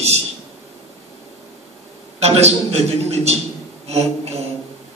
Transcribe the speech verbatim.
ici. La personne est venue me dire, mon, mon,